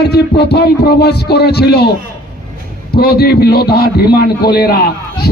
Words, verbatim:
প্রথম প্রবেশ করেছিল প্রদীপ লোধা ধিমান কোলেরা।